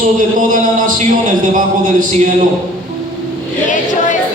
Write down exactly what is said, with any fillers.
de todas las naciones debajo del cielo.